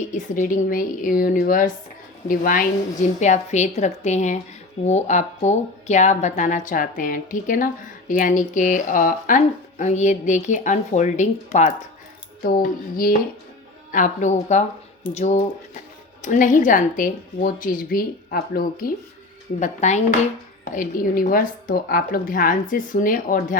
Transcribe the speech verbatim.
इस रीडिंग में universe, divine, जिन पे आप फेथ रखते हैं वो आपको क्या बताना चाहते हैं, ठीक है ना। यानी कि अन ये देखिए अनफोल्डिंग पाथ, तो ये आप लोगों का जो नहीं जानते वो चीज़ भी आप लोगों की बताएंगे यूनिवर्स। तो आप लोग ध्यान से सुने और ध्यान